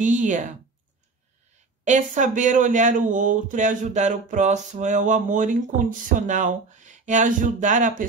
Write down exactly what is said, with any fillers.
É saber olhar o outro, é ajudar o próximo, é o amor incondicional, é ajudar a pessoa.